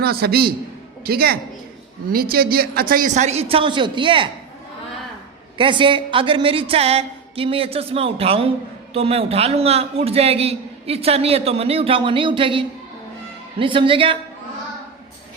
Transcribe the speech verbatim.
सभी, ठीक है। नीचे दिए, अच्छा ये सारी इच्छाओं से होती है। कैसे? अगर मेरी इच्छा है कि मैं ये चश्मा उठाऊं तो मैं उठा लूंगा, उठ जाएगी। इच्छा नहीं है तो मैं नहीं उठाऊंगा, नहीं उठेगी। नहीं समझे क्या?